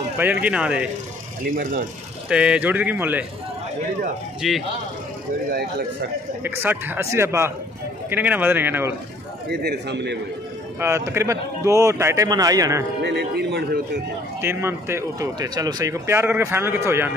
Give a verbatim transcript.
भजन की ना दे अली मरदान ते जोड़ी की मुल है जोड़ी दा जी जोड़ी दा एक लाख साठ एक साठ अस्सी दा पा किन्ने किन्ने वध रहे हैं कोल ये तेरे सामने तकरीबन दो ढाई ढाई मन आ ही जाना नहीं नहीं तीन मन से उते तीन मन ते उते उते चलो सही को प्यार करके फाइनल कितने हो जाने